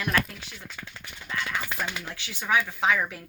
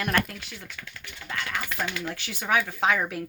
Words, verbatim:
and I think she's a badass. I mean, like, she survived a fire being